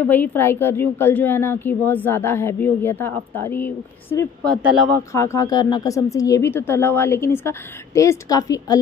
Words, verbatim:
वही फ्राई कर रही हूँ। कल जो है ना कि बहुत ज़्यादा हैवी हो गया था अफ्तारी, सिर्फ तला हुआ खा खा कर ना कसम से, ये भी तो तला हुआ लेकिन इसका टेस्ट काफ़ी